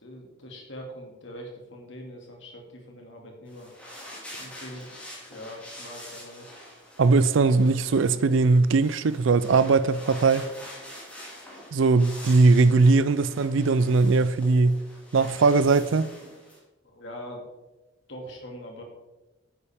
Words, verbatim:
der Stärkung der Rechte von denen ist, anstatt die von den Arbeitnehmern. Ja, aber ist dann nicht so S P D ein Gegenstück, so als Arbeiterpartei? So, die regulieren das dann wieder und sind dann eher für die Nachfrageseite? Ja, doch schon, aber